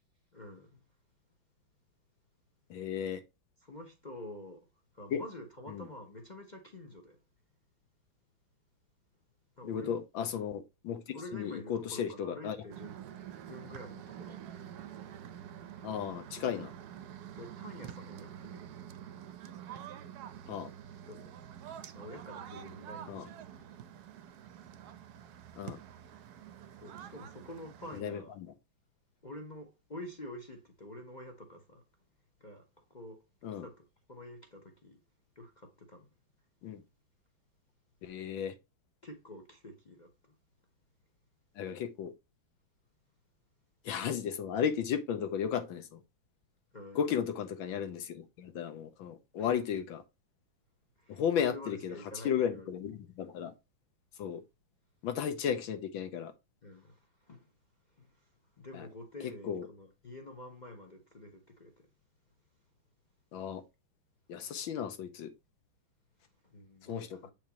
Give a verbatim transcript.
うん。えその人がー、え、マジでたまたうん。まめちゃめちゃ近所で、な俺の、ということ、あ、その、目的地俺が今いに行こうとるところからしてる人が、あ、歩いてじゅっぷんぐらいのところに、あー、近いな。そういうパン屋さんをやってて、あそう、まあ、親から継ぐみたいあ、な、ああ、うん。そうしかもそこのパ二ン屋、代目パンダ。俺の美味しい美味しいって言って俺の親とかさがここ来たとうん。ここの家来た時よく買ってたの。うん。ええ結構奇跡だっー、だから結構、いや、マジでその歩いてじゅっぷんのところでよかったね、その。た。うん。ごキロとかとかにあるんですよって言われたらもう、その、終わりというか、方面合それってるけど、マジで行かはちキロぐらいのとないと。ころで無理だったら、そう、また一早くしないといけないから、うん、でもあご丁寧にこ結構、の家の真ん前まで連れてってくれて、ああ、優しいな、そいつ。うん、その人が。